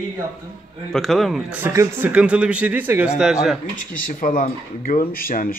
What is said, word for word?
yaptım. Öyle Bakalım sıkıntı sıkıntılı bir şey değilse göstereceğim. Yani üç kişi falan görmüş yani.